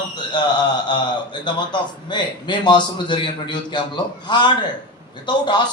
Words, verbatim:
in the month of May. May మాసంలో జరిగినటువంటి youth camp లో hard without